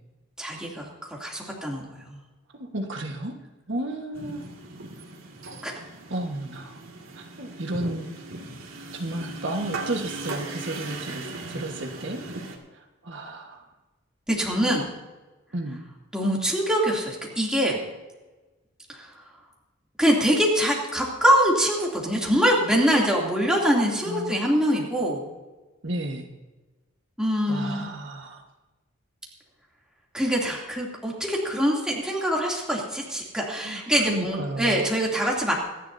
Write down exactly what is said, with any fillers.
자기가 그걸 가져갔다는 거예요. 어 그래요? 어. 어머나. 이런 정말 마음이 어떠셨어요? 그 소리를 들, 들었을 때? 와. 근데 저는 음. 너무 충격이었어요. 이게 그냥 되게 자, 가까운 친구거든요. 정말 맨날 이제 몰려다니는 친구 중에 한 명이고. 네. 음. 와. 그러니까 그 어떻게 그런 세- 생각을 할 수가 있지? 지- 그러니까, 그러니까 이제 뭐, 그러니까요. 예, 저희가 다 같이 막